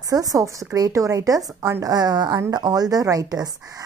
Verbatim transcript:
of creative writers and uh, and all the writers.